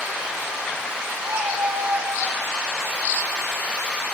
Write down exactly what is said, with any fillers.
(no speech)